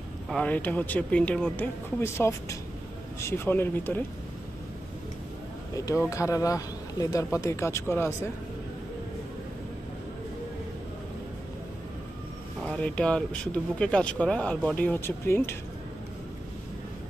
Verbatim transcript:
আর এটা হচ্ছে প্রিন্টের মধ্যে খুবই সফট শিফনের ভিতরে, এটাও ঘাড়ারা লেদার পাতে কাজ করা আছে। আর এটার শুধু বুকে কাজ করা, আর বডি হচ্ছে প্রিন্ট।